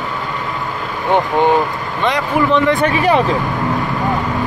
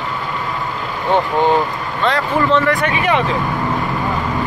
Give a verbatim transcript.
ओहो नयाँ पुल बन्दैछ कि क्या हो त्यो